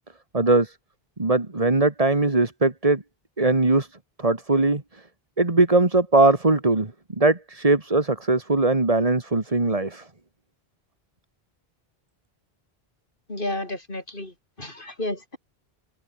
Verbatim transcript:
others. But when the time is respected and used thoughtfully, it becomes a powerful tool that shapes a successful and balanced, fulfilling life. Yeah, definitely. Yes.